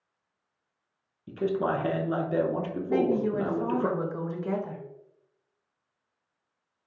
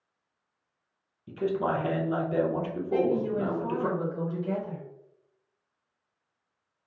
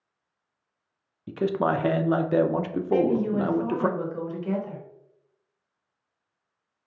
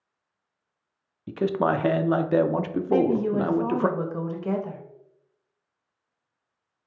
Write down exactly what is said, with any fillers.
He kissed my hand like that once Maybe before you when I and went to Fran Father will go together.